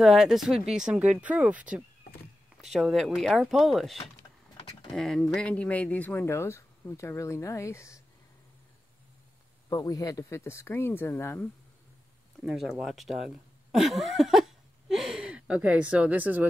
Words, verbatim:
Uh, this would be some good proof to show that we are Polish. And Randy made these windows, which are really nice. But we had to fit the screens in them. And there's our watchdog. Okay, so this is what